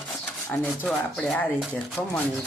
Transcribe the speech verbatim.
અને જો આપણે આ રીતે ખમણી